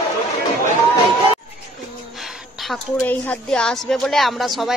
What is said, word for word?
ঠাকুর এই হাত দিয়ে আসবে বলে আমরা সবাই